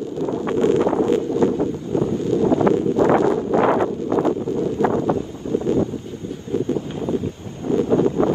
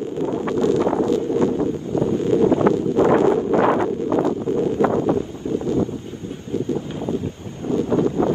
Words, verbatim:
(no speech)